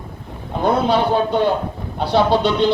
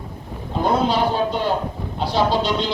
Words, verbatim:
म्हणून मला असं वाटतं अशा पद्धतीनं